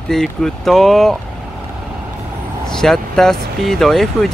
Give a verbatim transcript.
ていくとシャッタースピード エフ